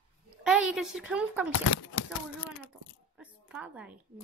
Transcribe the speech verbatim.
Эй, я, конечно, кому в камне? Все уже на то. Спадай.